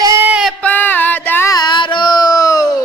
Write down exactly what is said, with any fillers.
પધારો.